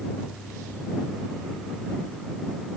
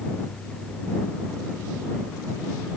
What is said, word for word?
(no speech)